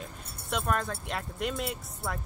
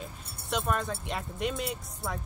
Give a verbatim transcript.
So far as like the academics, like